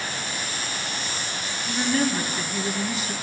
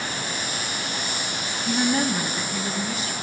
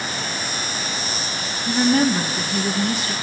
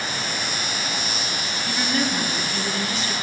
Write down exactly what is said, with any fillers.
He remembered that he would miss her